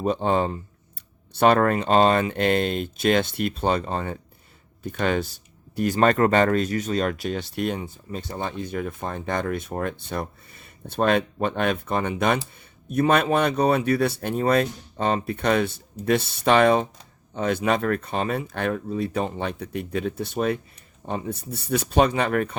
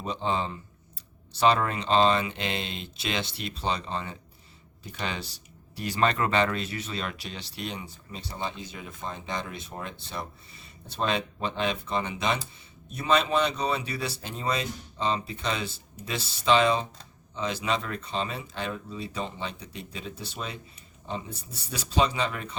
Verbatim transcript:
um, soldering on a J S T plug on it, because these micro batteries usually are J S T, and it makes it a lot easier to find batteries for it. So that's why I, what I have gone and done. You might want to go and do this anyway, um, because this style uh, is not very common. I really don't like that they did it this way. Um, this, this, this plug's not very common.